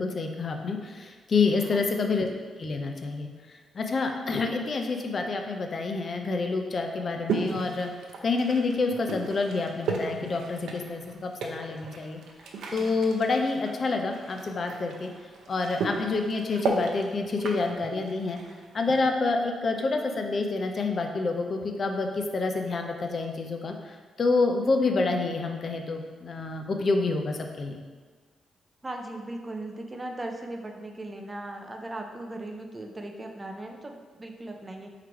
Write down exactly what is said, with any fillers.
बिल्कुल सही कहा आपने कि इस तरह से कभी रिस्क नहीं लेना चाहिए। अच्छा इतनी अच्छी-अच्छी बातें आपने बताई हैं घरेलू उपचार के बारे में और कहीं न कहीं देखिए उसका संतुलन भी आपने बताया कि डॉक्टर से किस तरह से कब सलाह लेनी चाहिए। तो बड़ा ही अच्छा लगा आपसे बात करके और आपने जो इतनी अच्छी-अच्छी बातें, इतनी अच्छी-अच्छी जानकारियाँ दी हैं, अगर आप एक छोटा-सा संदेश देना चाहें बाकी लोगों को कि कब किस तरह से ध्यान रखा जाए इन चीज़ों का, तो वो भी बड़ा ही हम कहें तो अ, उपयोगी होगा सबके लिए। हाँ जी, बिल्कुल। देखिए ना दर्द से निपटने के लिए ना अगर आपको घरेलू त तरीके अपनाने हैं तो बिल्कुल अपनाइए।